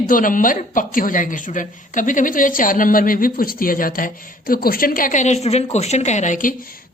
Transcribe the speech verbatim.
दो नंबर पक्के हो जाएंगे स्टूडेंट। कभी कभी तो ये चार नंबर में भी पूछ दिया जाता है। तो क्वेश्चन क्या कह रहा है स्टूडेंट, क्वेश्चन कह रहा है कि